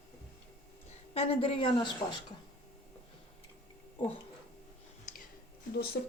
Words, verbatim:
У мене дерев'яна шпажка. О, досить